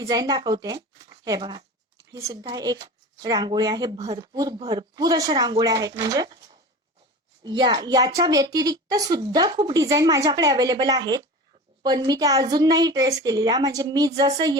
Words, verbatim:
Design दाखवते. हे बघा, ही सुद्धा एक रांगोळी आहे. भरपूर भरपूर अशा रांगोळ्या आहेत. म्हणजे या याच्या व्यतिरिक्त सुद्धा खूप डिझाईन माझ्याकडे अवेलेबल आहेत, पण मी त्या अजून नाही ट्रेस केलेल्या. म्हणजे मी जसं